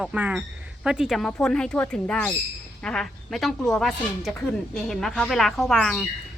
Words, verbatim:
ออกมาเพื่อที่จะมาพ่นให้ทั่วถึงได้นะคะไม่ต้องกลัวว่าสนิมจะขึ้นเนี่ยเห็นไหมคะเวลาเขาวาง